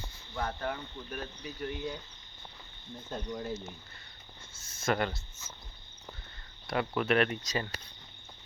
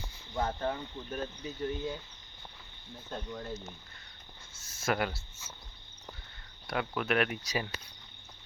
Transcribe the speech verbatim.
વાતાવરણ કુદરત બી જોઈએ ને સગવડે જોઈએ. સરસ. તો કુદરતી છે ને.